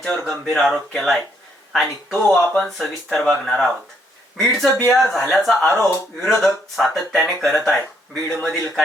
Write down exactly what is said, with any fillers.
त्यावर गंभीर आरोप केलाय आणि तो आपण सविस्तर बघणार आहोत. बीडचं बिहार झाल्याचा आरोप विरोधक सातत्याने करत आहेत. बीड मधील